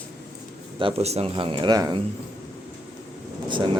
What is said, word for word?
Tapos ng hangeran, sana